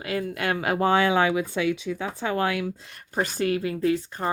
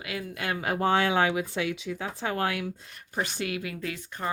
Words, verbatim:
in um, a while, I would say too. That's how I'm perceiving these cards.